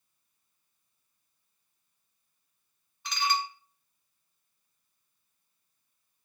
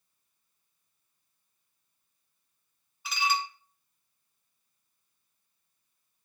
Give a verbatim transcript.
(no speech)